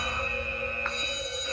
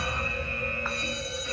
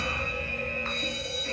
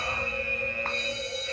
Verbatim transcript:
(no speech)